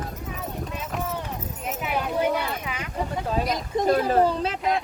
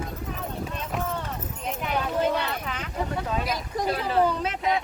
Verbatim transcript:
เสียใจด้วยนะคะครึ่งชั่วโมงแม่